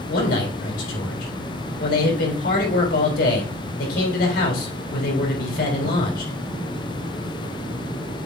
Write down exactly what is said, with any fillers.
One night, Prince George, when they had been hard at work all day, they came to the house where they were to be fed and lodged.